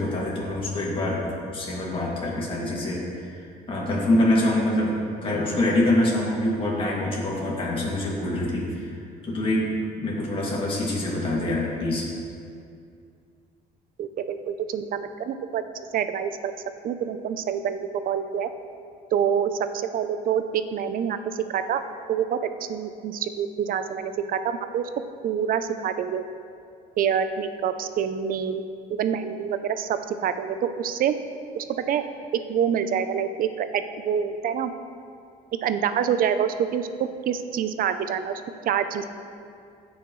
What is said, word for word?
बता देता हूँ उसको एक बार उससे एक बात करके सारी चीज़ें कंफर्म करना चाहूँगा, मतलब कर उसको रेडी करना चाहूँगा कि बहुत टाइम हो चुका, बहुत टाइम से मुझे बोल रही थी, तो तू एक मेरे को थोड़ा सा बस ये चीज़ें बता दे यार प्लीज़। ठीक है, बिल्कुल तो चिंता मत कर, मैं तुमको अच्छे से एडवाइस कर सकती हूँ। तुम एकदम सही बंदी को कॉल किया है। तो सबसे पहले तो एक मैंने यहाँ पे सीखा था, तो वो बहुत अच्छी इंस्टीट्यूट थी जहाँ से मैंने सीखा था, वहाँ पे उसको पूरा सिखा देंगे, hair, makeup, skin, nail, even mehndi वगैरह सब सिखा देंगे। तो उससे उसको पता है एक वो मिल जाएगा, लाइक एक वो होता है ना, एक अंदाज हो जाएगा उसको कि उसको किस चीज़ में आगे जाना है, उसको क्या चीज़